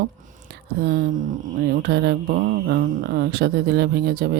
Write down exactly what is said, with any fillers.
উঠায় রাখবো, কারণ একসাথে দিলে ভেঙে যাবে।